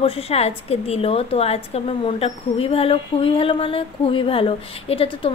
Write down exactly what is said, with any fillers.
অবশেষে আজকে দিল। তো আজকে আমার মনটা খুবই ভালো, খুবই ভালো মানে খুবই ভালো। এটা তো